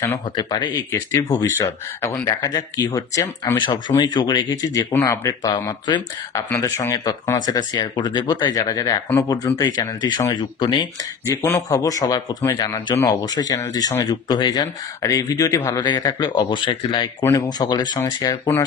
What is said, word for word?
কেন হতে পারে এই কেসটির ভবিষ্যৎ। এখন দেখা যাক কি হচ্ছে। আমি সবসময় চোখ রেখেছি, যে কোনো আপডেট পাওয়া মাত্রই আপনাদের সঙ্গে তৎক্ষণাৎ সেটা শেয়ার করে দেবো। তাই যারা যারা এখনো পর্যন্ত এই চ্যানেলটির সঙ্গে যুক্ত নেই, যে কোনো খবর সবার প্রথমে জানার জন্য অবশ্যই চ্যানেলটির সঙ্গে যুক্ত হয়ে যান। আর এই ভিডিওটি ভালো লেগে থাকলে অবশ্যই একটি লাইক করুন এবং সকলের সঙ্গে শেয়ার করুন।